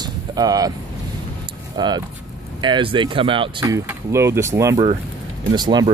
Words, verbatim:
uh, uh, as they come out to load this lumber in this lumber